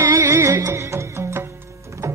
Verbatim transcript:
(no speech)